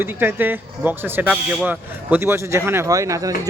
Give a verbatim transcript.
ওই দিকটাতে বক্সের সেট আপ যে প্রতি বছর যেখানে হয় নাচানাচি